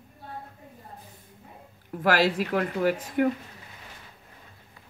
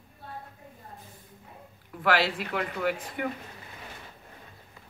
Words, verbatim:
y is equal to x cube.